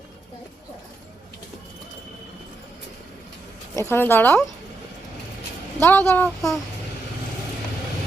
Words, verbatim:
এখানে দাঁড়াও দাঁড়াও দাঁড়াও হ্যাঁ